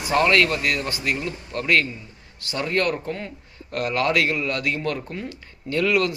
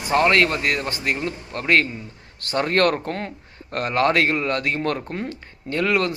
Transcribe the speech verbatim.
சாலை வதி வசதிகள் அப்படி சரியாக இருக்கும். லாரிகள் அதிகமாக இருக்கும். நெல் வந்து